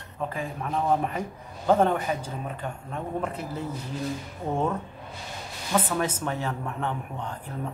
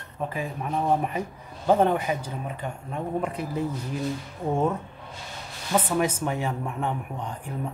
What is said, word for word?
okay macnaha waa maxay badana waxa jira marka naagu markay leeyihiin uur ma samaysmayaan macnaha muxuu ahaa ilma